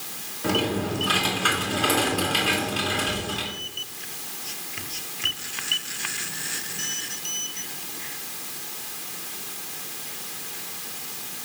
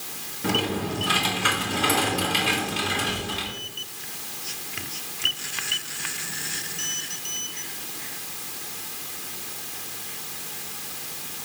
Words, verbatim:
(no speech)